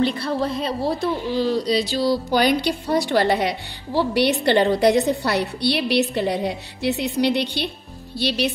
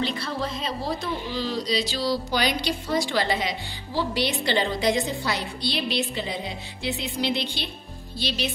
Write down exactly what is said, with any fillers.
लिखा हुआ है वो तो जो पॉइंट के फर्स्ट वाला है वो बेस कलर होता है, जैसे फाइव ये बेस कलर है। जैसे इसमें देखिए ये बेस